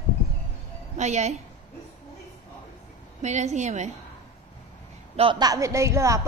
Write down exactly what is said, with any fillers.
Ở vậy? Mấy đây xin em vậy? Đó, đã về đây là